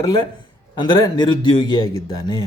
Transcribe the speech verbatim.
ಅಂದರೆ ನಿರುದ್ಯೋಗಿಯಾಗಿದ್ದಾನೆ.